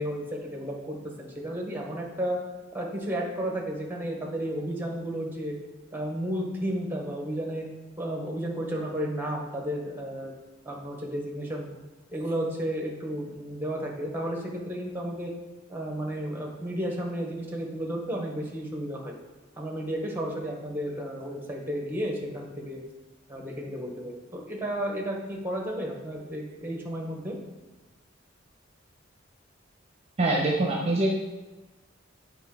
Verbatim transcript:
ওয়েবসাইটটা ডেভেলপ করতেছেন সেখানে যদি এমন একটা কিছু অ্যাড করা থাকে যেখানে তাদের এই অভিযানগুলোর যে মূল থিমটা বা অভিযানে অভিযান পরিচালনাকারীর নাম, তাদের আপনার হচ্ছে ডেজিগনেশন, এগুলো হচ্ছে একটু দেওয়া থাকে, তাহলে সেক্ষেত্রে কিন্তু আমাদের মানে মিডিয়ার সামনে জিনিসটাকে তুলে ধরতে অনেক বেশি সুবিধা হয়। আমরা মিডিয়াকে সরাসরি আপনাদের ওয়েবসাইটে গিয়ে সেখান থেকে দেখে নিতে বলতে পারি। তো এটা এটা কি করা যাবে আপনার এই সময়ের মধ্যে? হ্যাঁ, দেখুন আপনি যে